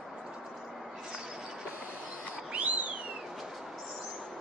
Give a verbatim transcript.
(no speech)